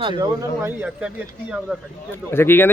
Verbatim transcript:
ਅੱਛਾ ਕੀ ਕਹਿੰਦੇ